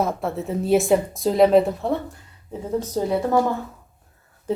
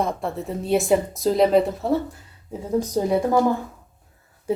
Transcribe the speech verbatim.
Hatta dedi niye sen söylemedin falan. Dedim söyledim ama